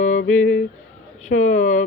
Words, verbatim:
সবে সব